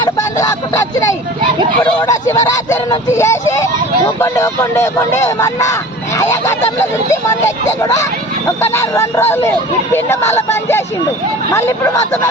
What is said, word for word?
బండ్లు కాకుండా వచ్చినాయి. ఇప్పుడు కూడా శివరాత్రి నుంచి చేసి ఊకుండి ఊకుండి ఊకుండి మొన్న అయ్యా గతంలో నుంచి మొన్న ఎక్కితే కూడా ఒక నాలుగు రెండు రోజులు ఇప్పిండు మళ్ళీ బంద్ చేసిండు. మళ్ళీ ఇప్పుడు మొత్తం